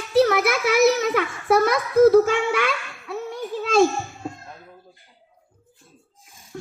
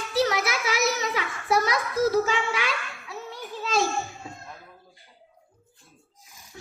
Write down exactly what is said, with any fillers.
ती मजा चालली नसा समज तू दुकानदार आणि मी गिराईक